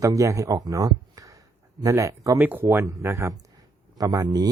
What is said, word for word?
ต้องแยกให้ออกเนาะนั่นแหละก็ไม่ควรนะครับประมาณนี้